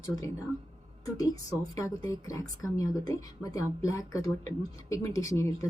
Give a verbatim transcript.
ಹಚ್ಚೋದ್ರಿಂದ ತುಟಿ ಸಾಫ್ಟ್ ಆಗುತ್ತೆ, ಕ್ರ್ಯಾಕ್ಸ್ ಕಮ್ಮಿ ಆಗುತ್ತೆ, ಮತ್ತು ಆ ಬ್ಲ್ಯಾಕ್ ಅಥವಾ ಪಿಗ್ಮೆಂಟೇಷನ್ ಏನಿರುತ್ತೆ